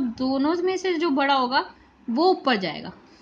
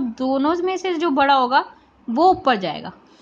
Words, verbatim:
दोनों में से जो बड़ा होगा वो ऊपर जाएगा।